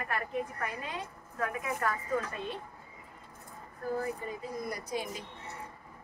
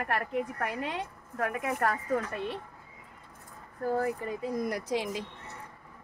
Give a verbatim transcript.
అర కేజీ పైనే దొండకాయలు కాస్తూ ఉంటాయి. సో ఇక్కడైతే నిన్న వచ్చేయండి.